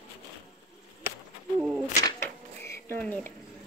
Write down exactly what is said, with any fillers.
Ooh, no need.